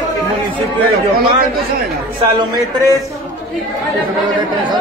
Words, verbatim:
Municipio de Yopal, Salomé tres.